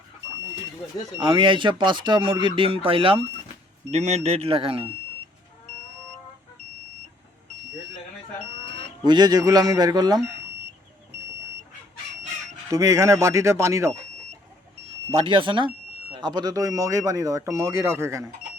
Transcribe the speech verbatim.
আমি এইসব পাঁচটা মুরগির ডিম পাইলাম, ডিমের ডেট লেখা নেই। বুঝে যেগুলো আমি বের করলাম। তুমি এখানে বাটিতে পানি দাও, বাটি আছে না, আপাতত ওই মগেই পানি দাও, একটা মগই রাখো এখানে।